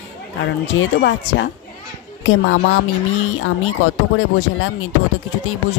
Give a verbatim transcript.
কারণ যেহেতু বাচ্চা কে মামা মিমি আমি কত করে বোঝালাম কিন্তু ও তো কিছুতেই বুঝ